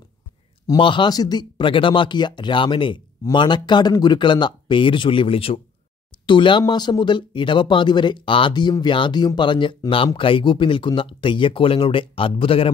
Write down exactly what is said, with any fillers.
മഹാസിദ്ധി പ്രകടമാക്കിയ രാമനെ മണക്കാടൻ ഗുരുക്കളെന്ന പേരു ചൊല്ലി വിളിച്ചു. തുലാം മാസം മുതൽ ഇടവപ്പാതി വരെ ആദിയും വ്യാധിയും പറഞ്ഞ് നാം കൈകൂപ്പി നിൽക്കുന്ന തെയ്യക്കോലങ്ങളുടെ അത്ഭുതകരമായ